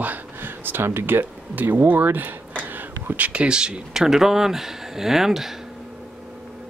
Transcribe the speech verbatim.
It's time to get the award, which case she turned it on, and